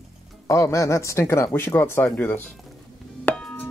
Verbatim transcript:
Oh man, that's stinking up. We should go outside and do this.